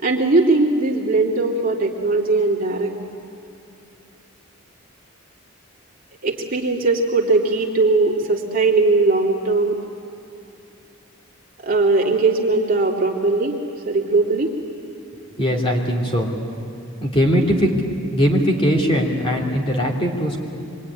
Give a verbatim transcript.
And do you think this blend of uh, technology and direct experiences could the key to sustaining long-term uh, engagement uh, properly, sorry, globally? Yes, I think so. Gamific- gamification and interactive tools